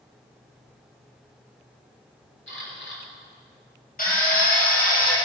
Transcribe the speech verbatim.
(no speech)